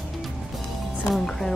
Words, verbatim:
So incredible.